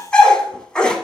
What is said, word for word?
(no speech)